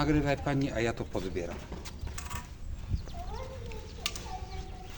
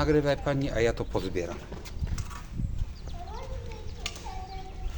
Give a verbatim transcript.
Nagrywaj pani, a ja to pozbieram.